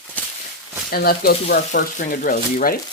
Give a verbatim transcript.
And let's go through our first string of drills. Are you ready?